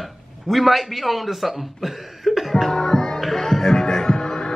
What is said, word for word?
We might be on to something. Every day.